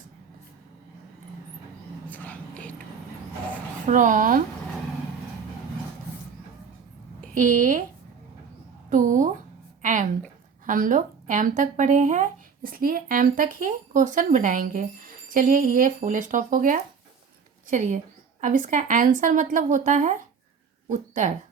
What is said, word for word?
from A to M। हम लोग M तक पढ़े हैं इसलिए M तक ही क्वेश्चन बनाएंगे। चलिए ये फुल स्टॉप हो गया। चलिए अब इसका आंसर मतलब होता है उत्तर।